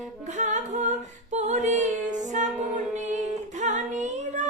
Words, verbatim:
ঘাঘ পরিসা বনি ধানি